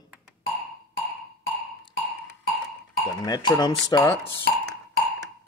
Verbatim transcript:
The metronome starts.